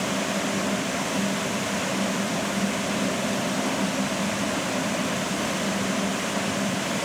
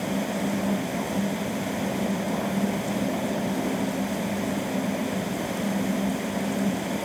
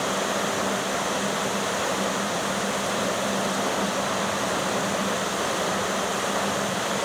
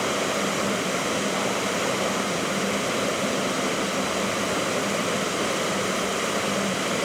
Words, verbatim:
(no speech)